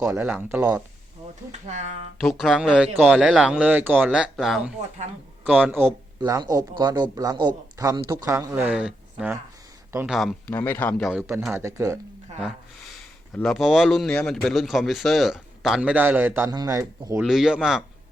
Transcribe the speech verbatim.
ก่อนและหลังตลอดทุกครั้งทุกครั้งเลยก่อนและหลังเลยก่อนและหลังก่อนอบหลังอบก่อนอบหลังอบทำทุกครั้งเลยนะต้องทำนะไม่ทำเดี๋ยวปัญหาจะเกิดนะแล้วเพราะว่ารุ่นนี้มันจะเป็นรุ่นคอมเพรสเซอร์ตันไม่ได้เลยตันข้างในโอ้โหรื้อเยอะมาก